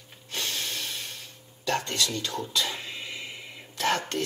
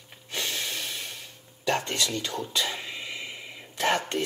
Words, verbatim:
Dat is niet goed. Dat is